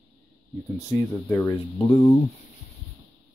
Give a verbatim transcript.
You can see that there is blue